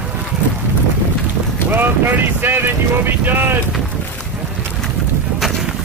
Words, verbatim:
twelve thirty-seven, you will be done.